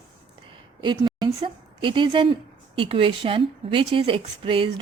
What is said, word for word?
It means it is an equation which is expressed